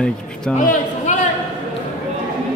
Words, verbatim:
Putain.